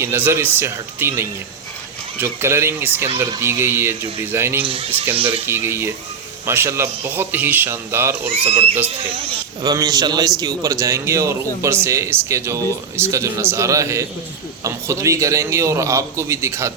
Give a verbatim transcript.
नज़र इससे हटती नहीं है। जो कलरिंग इसके अंदर दी गई है, जो डिज़ाइनिंग इसके अंदर की गई है, माशाल्लाह बहुत ही शानदार और ज़बरदस्त है। अब हम इंशाल्लाह इसके ऊपर जाएंगे और ऊपर से इसके जो इसका जो नज़ारा है हम ख़ुद भी करेंगे और आपको भी दिखाते